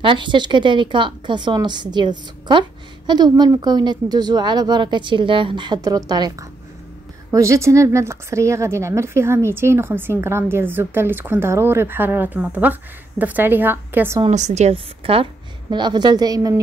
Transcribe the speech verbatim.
غنحتاج كذلك كاس ونص ديال السكر. هادو هما المكونات، ندوزو على بركه الله نحضروا الطريقه. وجدت هنا البنات القصريه غادي نعمل فيها مئتين وخمسين غرام ديال الزبده اللي تكون ضروري بحراره المطبخ. ضفت عليها كاس ونص ديال السكر. من الافضل دائما